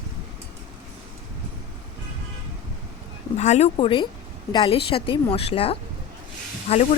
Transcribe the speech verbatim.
ভালো করে ডালের সাথে মশলা ভালো করে